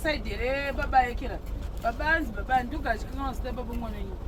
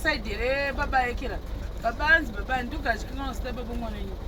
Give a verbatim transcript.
Sai dire baba ya kira. Baba ans baba nduka shi kan wasu baba ngwana yin.